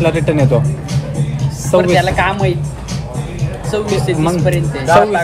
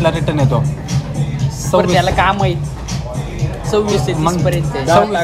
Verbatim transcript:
Return येतो. काम होईल सव्वीस पर्यंत.